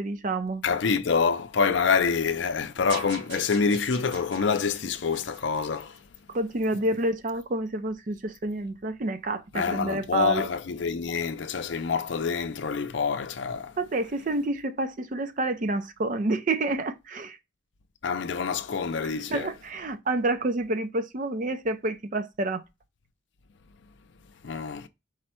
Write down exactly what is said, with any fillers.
diciamo. Capito? Poi magari, eh, però com- e se mi rifiuta, co- come la gestisco questa cosa? Continui a dirle ciao come se fosse successo niente. Alla fine capita Eh, ma non prendere puoi far pause. finta di niente, cioè sei morto dentro lì poi, cioè... Vabbè, se senti i suoi passi sulle scale ti nascondi. Ah, mi devo nascondere, dice. Andrà così per il prossimo mese e poi ti passerà. Mm.